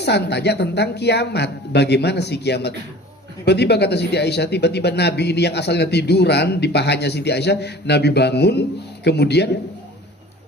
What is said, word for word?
tanya tentang kiamat. Bagaimana sih kiamat? Tiba-tiba kata Siti Aisyah, tiba-tiba Nabi ini yang asalnya tiduran di pahanya Siti Aisyah, Nabi bangun, kemudian